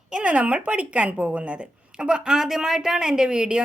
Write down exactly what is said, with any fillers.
ഇന്ന് നമ്മൾ പഠിക്കാൻ പോകുന്നത്. അപ്പോൾ ആദ്യമായിട്ടാണ് എൻ്റെ വീഡിയോ